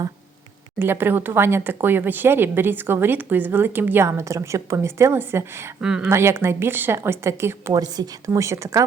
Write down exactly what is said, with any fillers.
Для приготування такої вечері беріть сковорідку із великим діаметром, щоб помістилося якнайбільше ось таких порцій, тому що така